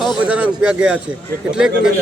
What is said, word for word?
બધાના રૂપિયા ગયા છે એટલે